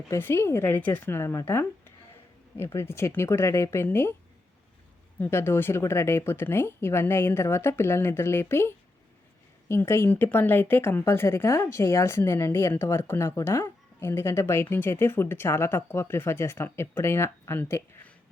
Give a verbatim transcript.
చెప్పేసి రెడీ చేస్తున్నాను అనమాట. ఇప్పుడు ఇది చట్నీ కూడా రెడీ అయిపోయింది, ఇంకా దోశలు కూడా రెడీ అయిపోతున్నాయి. ఇవన్నీ అయిన తర్వాత పిల్లల్ని నిద్రలేపి ఇంకా ఇంటి పనులు అయితే కంపల్సరీగా చేయాల్సిందేనండి ఎంత వర్క్ ఉన్నా కూడా. ఎందుకంటే బయట నుంచి అయితే ఫుడ్ చాలా తక్కువ ప్రిఫర్ చేస్తాం ఎప్పుడైనా, అంతే.